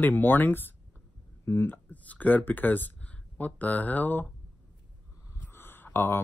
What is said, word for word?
Sunday mornings, it's good because what the hell? Um.